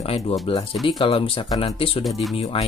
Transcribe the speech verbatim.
M I U I dua belas. Jadi kalau misalkan nanti sudah di M I U I